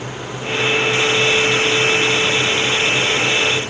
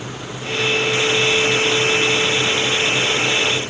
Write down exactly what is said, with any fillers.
(no speech)